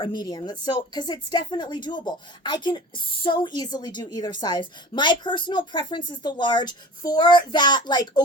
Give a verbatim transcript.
a medium. That's so, because it's definitely doable. I can so easily do either size. My personal preference is the large for that, like,